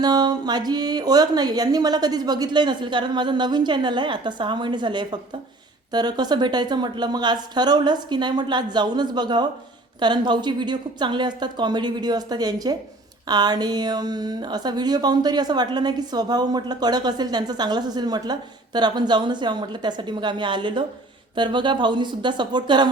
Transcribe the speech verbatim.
माझी ओळख नाही, यांनी मला कधीच बघितलंही नसेल कारण माझं नवीन चॅनल आहे, आता सहा महिने झाले आहे फक्त. तर कसं भेटायचं म्हटलं, मग आज ठरवलंच की नाही म्हटलं आज जाऊनच बघावं, कारण भाऊची व्हिडिओ खूप चांगले असतात, कॉमेडी व्हिडिओ असतात यांचे. आणि असा व्हिडिओ पाहून तरी असं वाटलं नाही की स्वभाव म्हटलं कडक असेल त्यांचा, चांगलाच असेल म्हटलं, तर आपण जाऊनच यावं म्हटलं, त्यासाठी मग आम्ही आलेलो. तर बघा भाऊनी सुद्धा सपोर्ट करा.